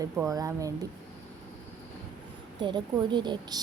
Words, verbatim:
പോകാൻ വേണ്ടി. തിരക്കൊരു രക്ഷ